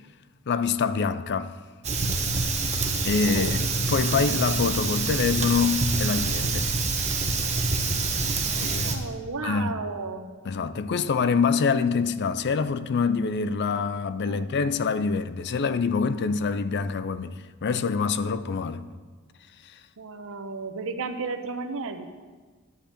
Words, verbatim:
La pista bianca. E poi fai la foto col telefono e la riprendi. Wow. Esatto, e questo varia in base all'intensità. Se hai la fortuna di vederla bella intensa, la vedi verde. Se la vedi poco intensa, la vedi bianca come me. Ma io sono rimasto troppo male. Wow, per i campi elettromagnetici.